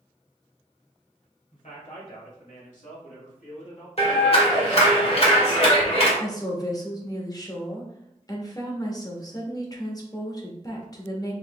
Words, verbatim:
In fact, I doubt if the man himself would ever feel it at all. I saw vessels near the shore and found myself suddenly transported back to the make